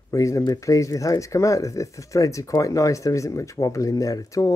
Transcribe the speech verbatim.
reasonably pleased with how it's come out. The, the threads are quite nice, there isn't much wobble in there at all.